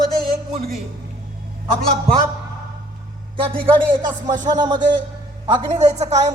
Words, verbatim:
एक मुलगी आपला बाप त्या ठिकाणी एका स्मशानामध्ये अग्नी द्यायचं कायम